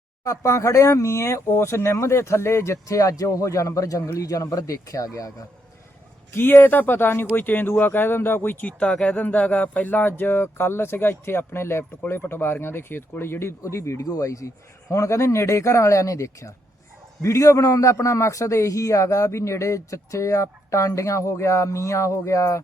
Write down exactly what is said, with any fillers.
ਆਪਾਂ ਖੜੇ ਆ ਮੀਏ ਉਸ ਨਿੰਮ ਦੇ ਥੱਲੇ ਜਿੱਥੇ ਅੱਜ ਉਹ ਜਾਨਵਰ ਜੰਗਲੀ ਜਾਨਵਰ ਦੇਖਿਆ ਗਿਆ ਗਾ। ਕੀ ਇਹ ਤਾਂ ਪਤਾ ਨਹੀਂ, ਕੋਈ ਤੇਂਦੂਆ ਕਹਿ ਦਿੰਦਾ, ਕੋਈ ਚੀਤਾ ਕਹਿ ਦਿੰਦਾ ਗਾ। ਪਹਿਲਾਂ ਅੱਜ ਕੱਲ ਸੀਗਾ ਇੱਥੇ ਆਪਣੇ ਲੈਫਟ ਕੋਲੇ ਪਟਵਾਰੀਆਂ ਦੇ ਖੇਤ ਕੋਲੇ ਜਿਹੜੀ ਉਹਦੀ ਵੀਡੀਓ ਆਈ ਸੀ। ਹੁਣ ਕਹਿੰਦੇ ਨੇੜੇ ਘਰਾਂ ਵਾਲਿਆਂ ਨੇ ਦੇਖਿਆ। ਵੀਡੀਓ ਬਣਾਉਣ ਦਾ ਆਪਣਾ ਮਕਸਦ ਇਹੀ ਆਗਾ ਵੀ ਨੇੜੇ ਜਿੱਥੇ ਆ ਟਾਂਡੀਆਂ ਹੋ ਗਿਆ, ਮੀਆਂ ਹੋ ਗਿਆ,